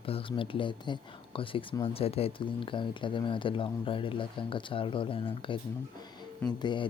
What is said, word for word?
Approximately అయితే ఒక six months అయితే అవుతుంది. ఇంకా ఇట్లయితే మేమైతే లాంగ్ రైడ్ వెళ్ళాక ఇంకా చాలా రోజులు అయినాక అవుతున్నాం. ఇంతే